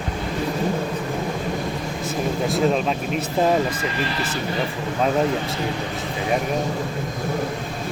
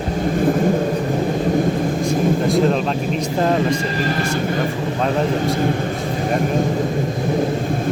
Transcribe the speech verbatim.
Salutació del maquinista a les set vint-i-cinc reformada i amb cinc temps de llarga.